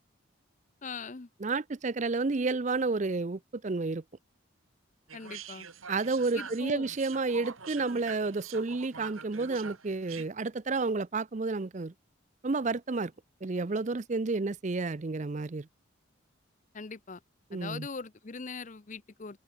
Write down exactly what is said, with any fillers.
ஆ. நாட்டு சர்க்கரையில வந்து இயல்பான ஒரு உப்பு தன்மை இருக்கும். கண்டிப்பா. அத ஒரு இப்போ பெரிய விஷயமா எடுத்து நம்மள அத சொல்லி காமிக்கும்போது, நமக்கு அடுத்த தடவ அவங்கள பார்க்கும்போது நமக்கு ரொம்ப வருத்தமா இருக்கும். சரி எவ்வளோ தூரம் செஞ்சு என்ன செய்ய? அப்படிங்கிற மாரி இருக்கும். கண்டிப்பா. அதாவது ம். ஒரு விருந்தினர் வீட்டுக்கு ஒரு